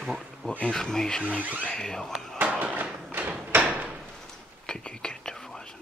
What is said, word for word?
What, what information they got here, I wonder. Could you get to Pfizer?